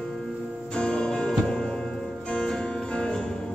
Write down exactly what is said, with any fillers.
(no speech)